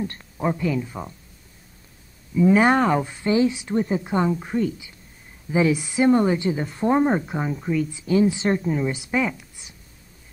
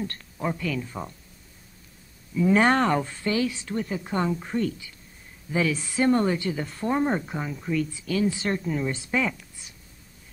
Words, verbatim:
or painful. Now, faced with a concrete that is similar to the former concretes in certain respects,